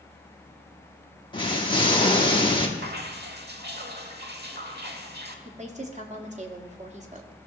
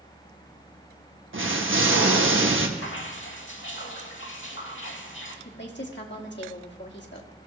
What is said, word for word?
He placed his cup on the table before he spoke.